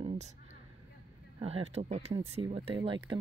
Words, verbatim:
and I'll have to look and see what they like the